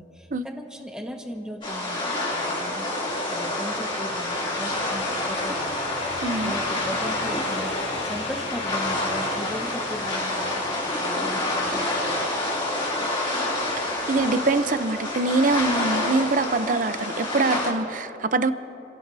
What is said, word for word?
Connection ఎలా change అవుతుందంటే ఆహ్, కొంచెంసేపు మనకి కొంచెం హ్మ్. మనకి ప్రెజెంట్ మనకి సంతోషకరమైన ఇదేంటప్పుడు మనము ఆహ్, మాట్లాడేస్తాము. ఇది డిపెండ్స్ అనమాట. ఇప్పుడు నేనే ఉన్నాను. నేను కూడా అబద్ధాలు ఆడతాను. ఎప్పుడు ఆడతాను? అబద్ధం